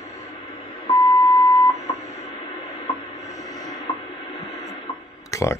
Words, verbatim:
Clock